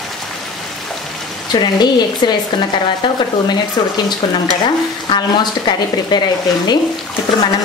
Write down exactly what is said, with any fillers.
చూడండి ఎగ్స్ వేసుకున్న తర్వాత ఒక టూ మినిట్స్ ఉడికించుకున్నాం కదా, ఆల్మోస్ట్ కర్రీ ప్రిపేర్ అయిపోయింది. ఇప్పుడు మనం